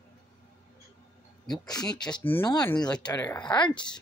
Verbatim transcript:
You can't just gnaw on me like that, it hurts.